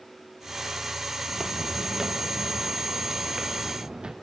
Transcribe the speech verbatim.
(no speech)